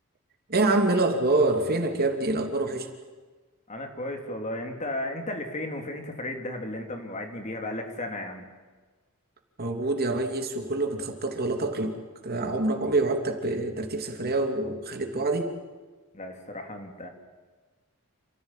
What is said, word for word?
ايه يا عم، ايه الاخبار؟ فينك يا ابني؟ ايه الاخبار؟ وحشني. انا كويس والله. انت انت اللي فين وفين سفرية دهب اللي انت موعدني بيها بقالك سنة يا عم؟ موجود يا ريس، وكله بتخطط له ولا تقلق. أنت عمرك عمري وعدتك بترتيب سفرية وخليت بوعدي. لا الصراحة انت